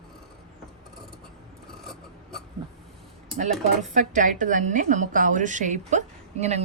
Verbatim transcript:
നല്ല പെർഫെക്റ്റ് ആയിട്ട് തന്നെ നമുക്ക് ആ ഒരു ഷേപ്പ് ഇങ്ങനെ